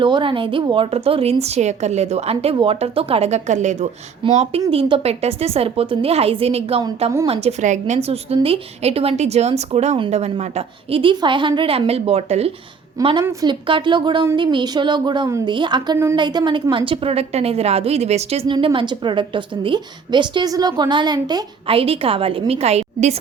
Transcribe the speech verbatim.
Floor అనేది వాటర్తో rinse చేయక్కర్లేదు, అంటే వాటర్తో కడగక్కర్లేదు. మాపింగ్ దీంతో పెట్టేస్తే సరిపోతుంది. హైజీనిక్గా ఉంటాము, మంచి ఫ్రాగ్రెన్స్ వస్తుంది, ఎటువంటి జర్మ్స్ కూడా ఉండవన్నమాట. ఇది ఫైవ్ హండ్రెడ్ ఎంఎల్ బాటిల్. మనం ఫ్లిప్కార్ట్లో కూడా ఉంది, మీషోలో కూడా ఉంది. అక్కడ నుండి అయితే మనకి మంచి ప్రోడక్ట్ అనేది రాదు, ఇది వెస్టేజ్ నుండి మంచి ప్రోడక్ట్ వస్తుంది. వెస్టేజ్లో కొనాలంటే ఐడి కావాలి. మీకు ఐడి డిస్